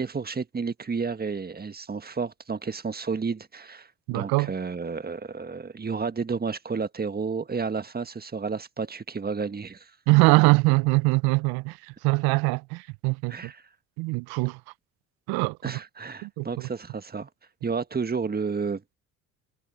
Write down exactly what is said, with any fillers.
les fourchettes ni les cuillères, et- elles sont fortes, donc elles sont solides. Donc, D'accord? euh, il y aura des dommages collatéraux et à la fin, ce sera la spatule qui va gagner. Pouf. Donc, ça sera ça. Il y aura toujours le,